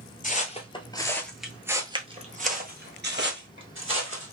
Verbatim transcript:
(no speech)